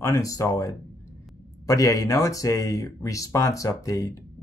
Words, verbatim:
uninstall it. But yeah, you know it's a response update